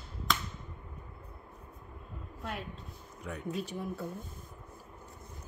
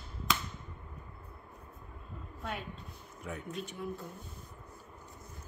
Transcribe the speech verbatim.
Fine. Right. Which one color?